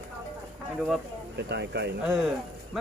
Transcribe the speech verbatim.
ให้ดูว่าเป็นตายไก่นะเออ